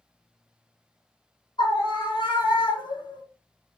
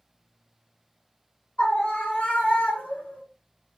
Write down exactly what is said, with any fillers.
(no speech)